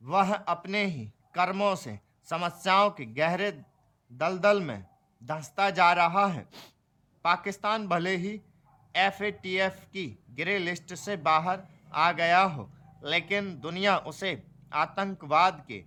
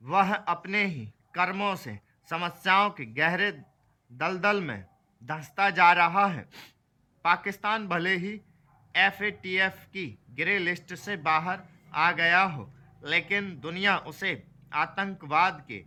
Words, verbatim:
वह अपने ही कर्मों से समस्याओं के गहरे दलदल में धंसता जा रहा है। पाकिस्तान भले ही एफ ए टी एफ की ग्रे लिस्ट से बाहर आ गया हो, लेकिन दुनिया उसे आतंकवाद के